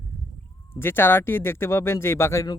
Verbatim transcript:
যে চারাটি দেখতে পাবেন যে এই বাগান